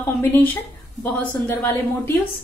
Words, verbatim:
Combination, बहुत सुंदर वाले मोटिव्स।